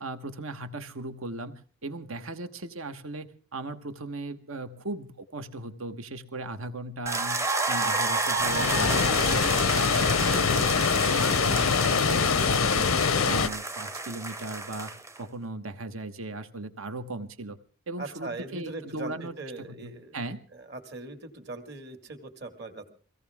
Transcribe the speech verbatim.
আ প্রথম এ হাঁটা শুরু করলাম এবং দেখা যাচ্ছে যে আসলে আমার প্রথম এ আ খুব কষ্ট হতো। বিশেষ করে আধা ঘন্টা আমি আ দেখা যাচ্ছে যে আ পাঁচ কিলোমিটার বা কখনো দেখা যায় যে আসলে তারও কম ছিল এবং আচ্ছা, শুরুর এর দিকে ভিতরে একটু একটু জানতে দৌড়ানোর ইচ্ছে চেষ্টা ই করতাম হ্যাঁ? আচ্ছা, এর ভিতরে একটু জানতে ইচ্ছে করছে আপনার কাছে।